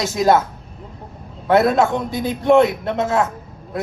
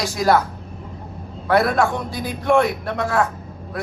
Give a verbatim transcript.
sila. Mayroon akong dineploy na mga